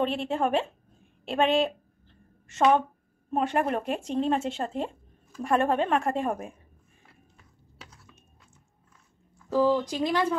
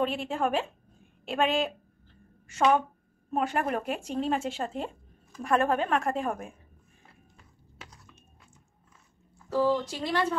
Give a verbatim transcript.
ছড়িয়ে দিতে হবে। এবারে সব মশলাগুলোকে চিংড়ি মাছের সাথে ভালোভাবে মাখাতে হবে। তো চিংড়ি মাছ